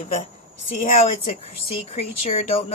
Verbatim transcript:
See how it's a sea creature? Don't know.